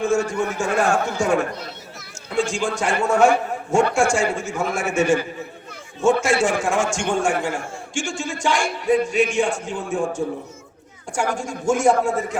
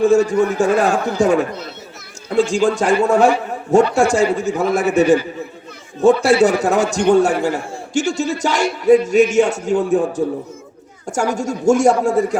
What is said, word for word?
জীবন দিতে হবে না, হাত তুলতে হবে না। আমি জীবন চাইবো না ভাই, ভোটটা চাইবো, যদি ভালো লাগে দেবেন, ভোটটাই দরকার, আমার জীবন লাগবে না। কিন্তু যদি চাই রেডি আছে জীবন দেওয়ার জন্য। আচ্ছা আমি যদি বলি আপনাদেরকে